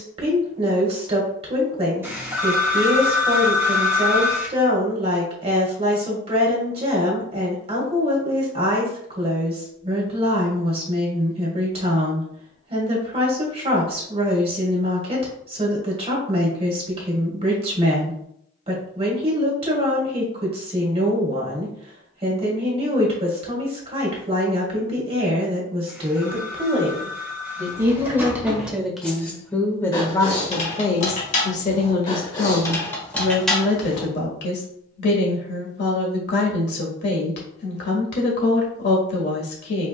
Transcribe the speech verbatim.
pink nose stopped twinkling. His ears folded themselves down like a slice of bread and jam, and Uncle Wiggily's eyes closed. Red lime was made in every town, and the price of trucks rose in the market, so that the truck makers became rich men. But when he looked around he could see no one, and then he knew it was Tommie's kite flying up in the air that was doing the pulling. The eagle let him tell again, who with a wrathful face was sitting on his throne, wrote a letter to Balkis, bidding her follow the guidance of fate and come to the court of the wise king.